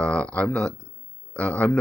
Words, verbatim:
Uh, I'm not, uh, I'm